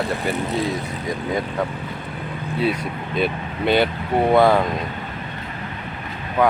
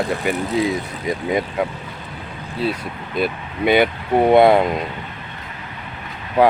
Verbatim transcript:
จะเป็นยี่สิบเอ็ดเมตรครับยี่สิบเอ็ดเมตรกว้างกว้าง